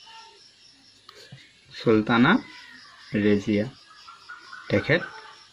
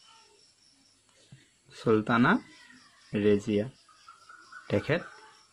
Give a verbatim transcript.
Sultana regia তেখেত